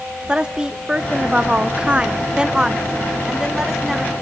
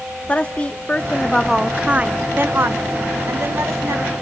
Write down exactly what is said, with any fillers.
Let us seek first and above all kind, then honest, and then let us never